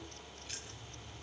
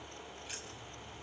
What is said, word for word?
(no speech)